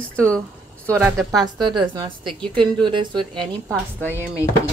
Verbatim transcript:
to so that the pasta does not stick. You can do this with any pasta you're making.